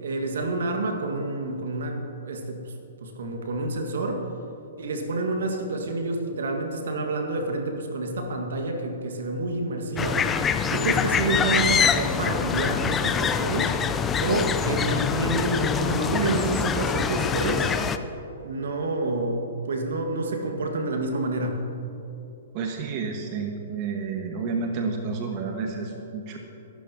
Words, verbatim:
eh, les dan un arma con, un, con una, este, pues, pues como con un sensor y les ponen una situación y ellos literalmente están hablando de frente pues con esta pantalla que, que se ve muy inmersiva. No, pues no, no se comportan de la misma manera. Pues sí, este, eh, obviamente en los casos reales es mucho